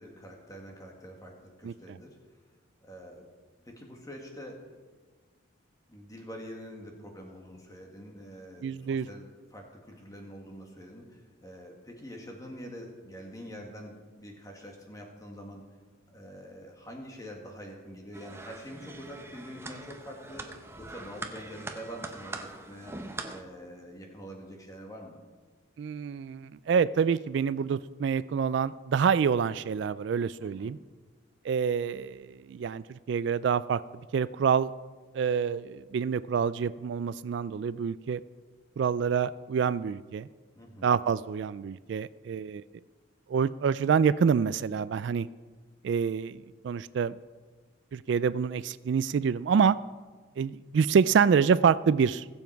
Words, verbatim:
karakterden karaktere farklılık gösterebilir. Ee, peki bu süreçte dil bariyerinin de problem olduğunu söyledin. Ee, Yüzde yüz. sosyal farklı kültürlerin olduğunu da söyledin. Ee, peki yaşadığın yere, geldiğin yerden bir karşılaştırma yaptığın zaman e, hangi şeyler daha yakın geliyor? Yani her şeyin çok uzak, birbirinden çok farklı. Yoksa bazı benzerlikler var mı? Ee, yakın olabilecek şeyler var mı? Imm, evet, tabii ki beni burada tutmaya yakın olan, daha iyi olan şeyler var, öyle söyleyeyim. Eee, yani Türkiye'ye göre daha farklı. Bir kere kural, eee, benim de kuralcı yapım olmasından dolayı bu ülke kurallara uyan bir ülke. Hı hı. Daha fazla uyan bir ülke. Eee, o açıdan yakınım mesela ben, hani, eee, sonuçta Türkiye'de bunun eksikliğini hissediyordum ama, eee, yüz seksen derece farklı bir